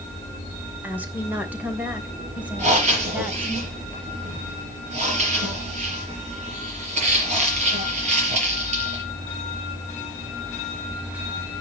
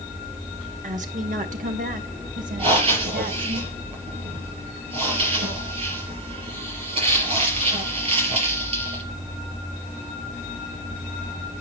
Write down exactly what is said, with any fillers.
Ask me not to come back, he said. Okay.